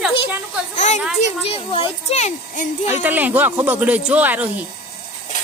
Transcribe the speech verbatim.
લેંગો આખો બગડ્યો જો આરોહી